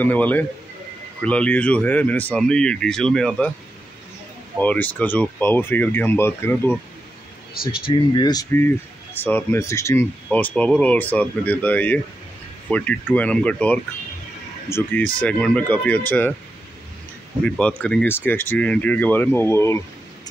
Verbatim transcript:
करने वाले। फ़िलहाल ये जो है मेरे सामने ये डीजल में आता है और इसका जो पावर फिगर की हम बात करें तो सिक्सटीन बी एच पी, साथ में सिक्सटीन हॉर्स पावर और साथ में देता है ये फोर्टी टू एन एम का टॉर्क, जो कि इस सेगमेंट में काफ़ी अच्छा है। अभी बात करेंगे इसके एक्सटीरियर इंटीरियर के बारे में। ओवरऑल